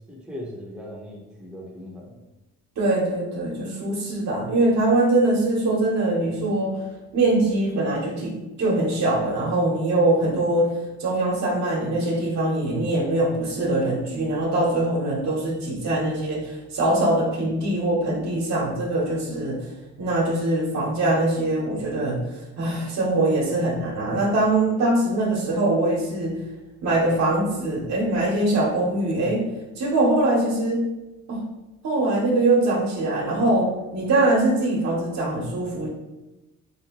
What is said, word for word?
是确实比较容易取得平衡。对对对，就舒适吧。因为台湾真的是说真的，你说面积本来就挺就很小的，然后你又很多中央山脉的那些地方也你也没有不适合人居，然后到最后人都是挤在那些少少的平地或盆地上，这个就是那就是房价那些，我觉得唉，生活也是很难啊。那当当时那个时候，我也是买个房子，哎，买一间小公寓，哎，结果后来其实。哦。后来那个又涨起来，然后你当然是自己房子涨很舒服，